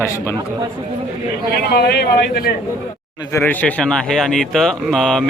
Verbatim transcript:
बनकर registration आहे आणि इथं